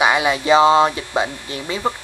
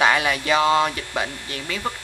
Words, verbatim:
tại là do dịch bệnh diễn biến phức